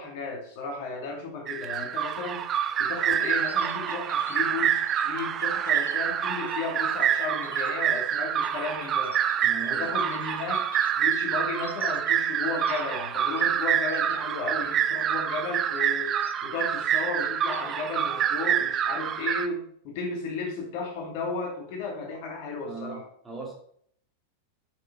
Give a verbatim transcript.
حاجات الصراحه يعني انا بشوفها كده. يعني انت مثلا بتاخد ايه مثلا في واحد تجيبه دي قصه وبتاع تنزل فيها تبص على الشعر المرجانيه والاسماك والكلام من ده، وتاخد من هناك بيتش باجي مثلا وتخش جوه الجبل. يعني تجربه جوه الجبل دي حلوه قوي، تروح جوه الجبل وتقعد تتصور وتطلع على الجبل من فوق مش عارف ايه وتلبس اللبس بتاعهم دوت وكده، فدي حاجه حلوه الصراحه. اه وصل.